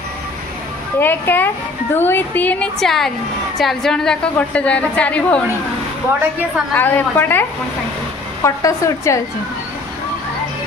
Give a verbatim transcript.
एक दुई तीन चार चार जन जाक गोटे जगह चार भौणी बड़ किए एपटे फोटो शूट चलती।